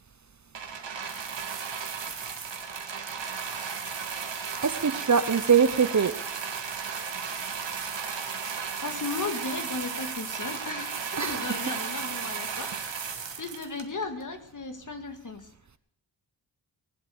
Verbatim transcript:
Est-ce que tu as une série préférée? En ce moment, je dirais qu'on n'est pas conscient. Si je devais dire, je dirais que c'est Stranger Things.